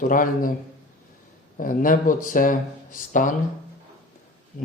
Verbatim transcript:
Натуральне небо – це стан